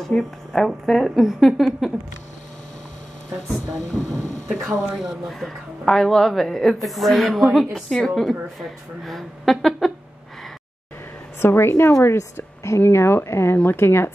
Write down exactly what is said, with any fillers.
Sheep's outfit. That's stunning. The coloring, I love the color. I love it. It's the gray so and white cute. Is so perfect for him. So right now we're just hanging out and looking at